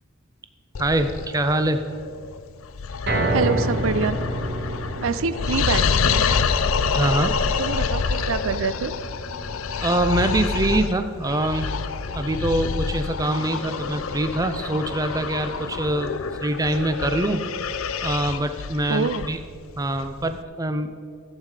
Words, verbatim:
हाय, क्या हाल है। हेलो, सब बढ़िया। ऐसे ही फ्री बैठी थी। हाँ हाँ। तुम बताओ, तुम क्या कर रहे थे? अ, मैं भी फ्री ही था। अ, अभी तो कुछ ऐसा काम नहीं था तो मैं फ्री था, सोच रहा था कि यार कुछ फ्री टाइम में कर लूँ। बट मैं ओह। अभी हाँ पर